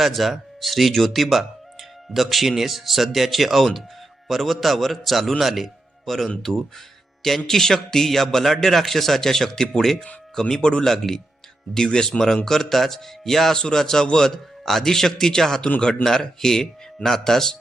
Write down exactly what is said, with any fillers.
राजा श्री ज्योतिबा दक्षिणेस सध्याचे औंध पर्वतावर चालून आले, परंतु त्यांची शक्ती या बलाढ्य राक्षसाच्या शक्तीपुढे कमी पडू लागली. दिव्य स्मरण करताच या असुराचा वध आदिशक्तीच्या हातून घडणार हे नाथास